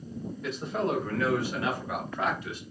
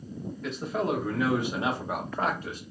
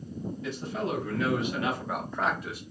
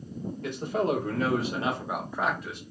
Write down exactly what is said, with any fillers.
It's the fellow who knows enough about practice